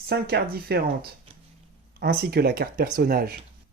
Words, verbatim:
cinq cartes différentes, ainsi que la carte personnage.